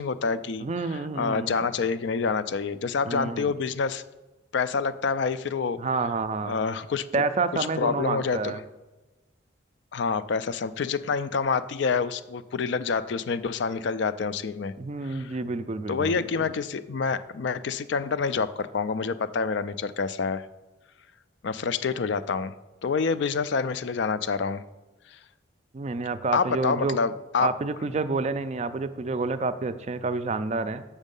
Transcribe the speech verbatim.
होता है कि हम्म हम्म अ, हम्म, जाना चाहिए कि नहीं जाना चाहिए। जैसे आप जानते हो हम्म, बिजनेस, पैसा लगता है भाई, फिर वो हाँ हाँ हाँ, अ, कुछ पैसा कुछ समय दोनों प्रॉब्लम हो जाए मांगता तो। है। हाँ, पैसा सब फिर जितना इनकम आती है उस वो पूरी लग जाती है उसमें, एक दो साल निकल जाते हैं उसी में। हम्म, जी बिल्कुल तो बिल्कुल वही है कि मैं बिल्कुल। किसी मैं मैं किसी के अंडर नहीं जॉब कर पाऊंगा, मुझे पता है मेरा नेचर कैसा है। मैं फ्रस्ट्रेट हो जाता हूँ। तो वही है, बिजनेस लाइन में इसलिए जाना चाह रहा हूँ। नहीं नहीं, आपका आप आपने जो बताओ, जो मतलब आप। आपके जो फ्यूचर गोल है, नहीं नहीं, आपके जो फ्यूचर गोल है काफ़ी अच्छे हैं, काफ़ी शानदार हैं।